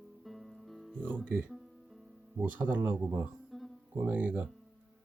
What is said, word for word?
여기 뭐 사달라고 막 꼬맹이가